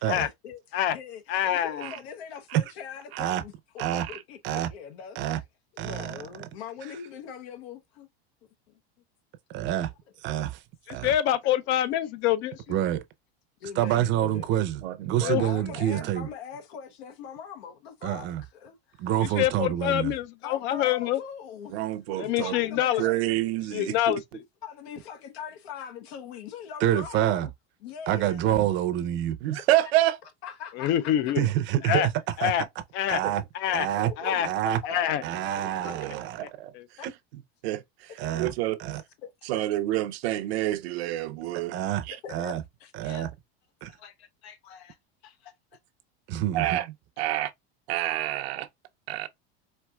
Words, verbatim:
Ah, ah, ah. This ain't a flip child. Ah, ah, ah, ah, ah. Mom, when did he become your boo? Ah, ah. She said about forty-five minutes ago, didn't she? Right. Stop asking all them questions. Go sit down at the kids' table. I'm gonna ask questions. That's my mama. Uh uh. Grown folks talking about it. I heard her. Grown folks. I mean, she acknowledged it. She acknowledged it. I'm about to be fucking thirty-five in two weeks. thirty-five? Yeah. I got draws older than you. That's what some of that rim stank nasty laugh, boy. Uh, uh, uh. Like that snake laugh. Ah, ah, ah, ah.